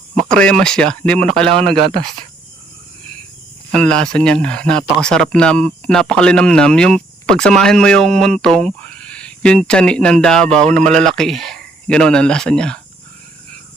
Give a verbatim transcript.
makrema siya, hindi mo na kailangan ng gatas. Ang lasa niyan, napakasarap na, napakalinamnam. Yung pagsamahin mo yung muntong, yung tiyanik ng Davao na malalaki, ganoon ang lasa niya.